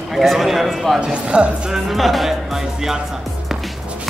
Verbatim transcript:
Anche se non era sbaglio. Sto andando male, vai, piazza.